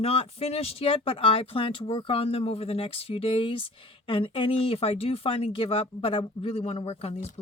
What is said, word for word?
not finished yet, but I plan to work on them over the next few days. And any, if I do finally give up, but I really want to work on these